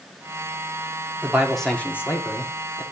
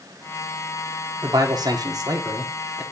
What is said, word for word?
The Bible sanctions slavery.